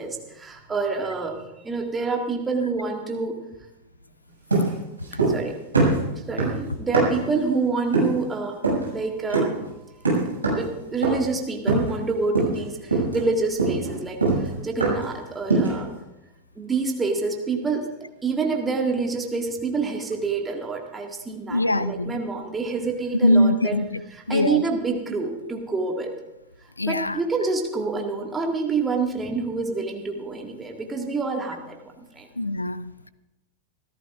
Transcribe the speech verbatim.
or uh, you know there are people who want to sorry sorry there are people who want to uh, like uh, religious people who want to go to these religious places like Jagannath or uh, these places. People, even if they're religious places, people hesitate a lot. I've seen that. Uh, Yeah. like my mom, they hesitate a lot that I need a big group to go with. But Yeah. you can just go alone, or maybe one friend who is willing to go anywhere, because we all have that one friend. Yeah.